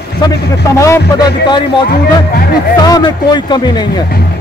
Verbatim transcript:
समिति के तमाम पदाधिकारी मौजूद हैं, उत्साह में कोई कमी नहीं है।